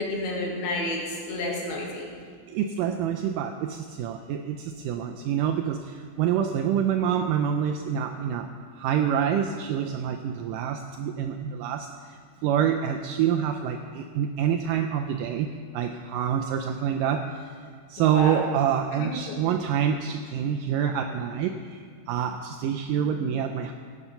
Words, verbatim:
in the night it's less noisy. It's less noisy, but it's still it, it's still noisy, you know, because when I was living with my mom, my mom lives in a in a high rise. She lives on like in the last in the last floor, and she don't have like in any time of the day like honks or something like that. So uh, and she, one time she came here at night uh, to stay here with me at my